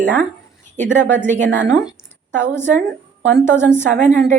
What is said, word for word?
ಇಲ್ಲ. ಇದರ ಬದಲಿಗೆ ನಾನು thousand one thousand seven hundred